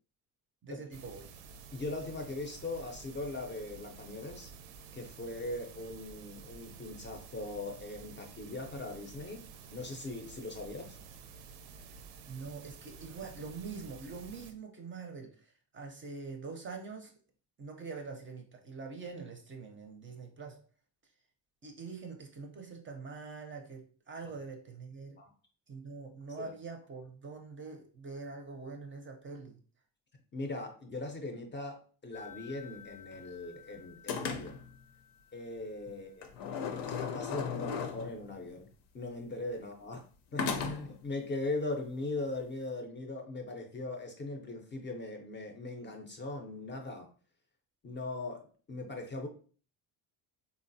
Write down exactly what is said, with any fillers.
De ese tipo voy. Yo la última que he visto ha sido la de Blancanieves, que fue un, un pinchazo en taquilla para Disney. No sé si, si lo sabías. No, es que igual, lo mismo, lo mismo que Marvel. Hace dos años no quería ver La Sirenita y la vi en el streaming, en Disney Plus. Y, y dije, "No, es que no puede ser tan mala, que algo debe tener". Y no, no Sí. había por dónde ver algo bueno en esa peli. Mira, yo la Sirenita la vi en, en el, en, en avión. Eh, la pasé un montón mejor en un avión. No me enteré de nada. Me quedé dormido, dormido, dormido. Me pareció, es que en el principio me, me, me enganchó nada. No, me pareció